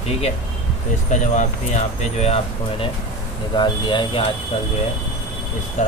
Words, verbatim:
ठीक है। तो इसका जवाब भी यहाँ पे जो है आपको मैंने निकाल दिया है कि आजकल जो है इस तरह